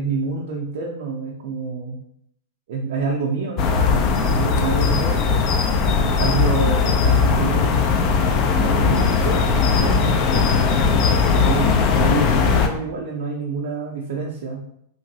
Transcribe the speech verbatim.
mi mundo interno, es como, es, es algo mío, ¿no? Entonces cuando yo lo veo, algo iguales, no hay ninguna diferencia.